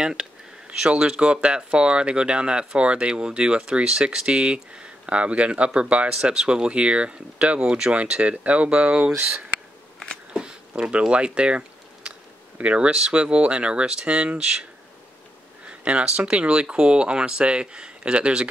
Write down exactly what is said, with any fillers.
Shoulders go up that far, they go down that far, they will do a three sixty. Uh, we got an upper bicep swivel here, double jointed elbows, a little bit of light there. We got a wrist swivel and a wrist hinge. And uh, something really cool I want to say is that there's a